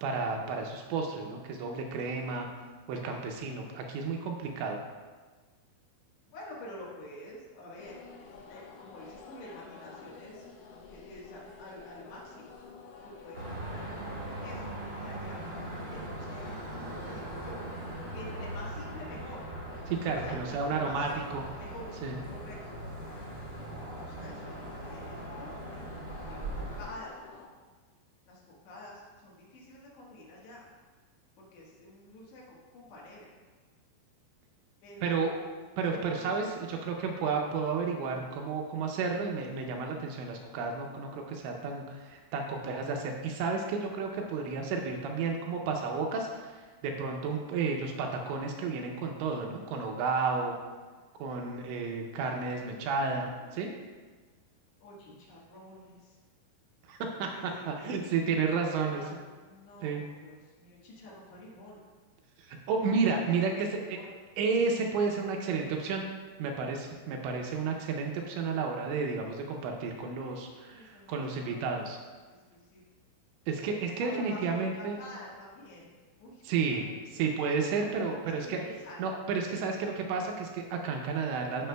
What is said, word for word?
para, para esos postres, ¿no? Que es doble crema o el campesino. Aquí es muy complicado. Bueno, pero lo puedes, a ver, eh, como dices tú, la imaginación es, es, es al, al máximo. Tú puedes hacer eso, entre más simple mejor. Sí, claro, que no sea un aromático. Sí. Pero, pero, pero, ¿sabes? Yo creo que puedo, puedo averiguar cómo, cómo hacerlo y me, me llama la atención. Las cocadas no, no creo que sean tan, tan complejas de hacer. Y ¿sabes qué? Yo creo que podría servir también como pasabocas. De pronto eh, los patacones que vienen con todo, ¿no? Con hogao, con eh, carne desmechada, ¿sí? O chicharrones. Sí, tienes razón. No, sí. Dios mío, chicharrón con limón. Oh, mira, mira que se, eh, ese puede ser una excelente opción, me parece, me parece una excelente opción a la hora de, digamos, de compartir con los, Sí, con los señor. invitados. Sí, sí, sí. Es que, es que O una definitivamente, sonrisada también. Uy, sí, sí puede ser, pero, pero es que, no, interesante. pero es que sabes que lo que pasa que es que acá en Canadá las